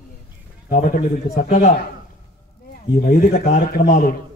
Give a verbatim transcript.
కాబట్టి మీరు చక్కగా ఈ వైదిక కార్యక్రమాలు